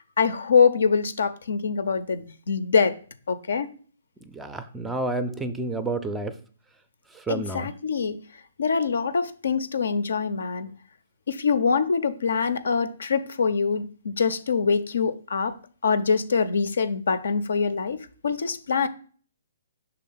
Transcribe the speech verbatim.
I hope you will stop thinking about the death, okay? Yeah, now I am thinking about life from now. Exactly. There are a lot of things to enjoy, man. If you want me to plan a trip for you just to wake you up or just a reset button for your life, we'll just plan.